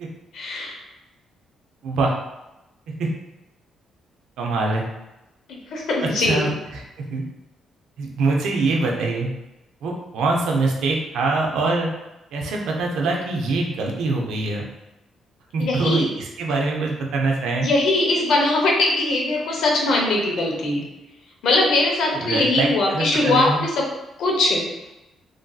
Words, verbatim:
वाह! कमाल है। अच्छा जी। मुझे ये बताइए, वो कौन-सा मिस्टेक था और कैसे पता चला कि ये गलती हो गई है? तो यही इसके बारे में कुछ बताना चाहें? यही इस बनावटी बिहेवियर को सच मानने की गलती। मतलब मेरे साथ तो यही हुआ कि एग्ज़ैक्ट शुरुआत में सब कुछ